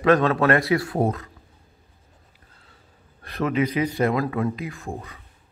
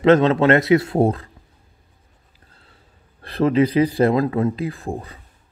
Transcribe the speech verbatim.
plus one upon x is four. So this is seven hundred twenty-four.